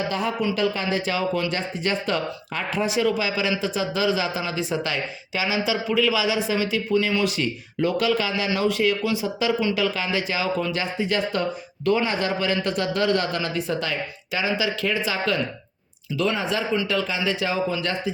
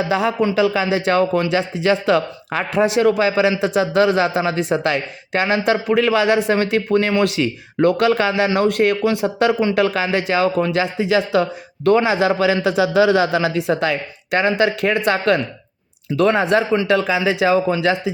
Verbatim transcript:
दहा क्विंटल कांद्याची आवक होऊन जास्तीत जास्त अठराशे रुपयापर्यंतचा दर जाताना दिसत आहे। त्यानंतर पुढील बाजार समिती पुणे मोशी लोकल कांदा नऊशे एकोणसत्तर क्विंटल कांद्याची आवक होऊन जास्तीत जास्त दोन हजार पर्यंतचा दर जाताना दिसत आहे। त्यानंतर खेड चाकण दोन हजार क्विंटल कांद्याची आवक होऊन जास्तीत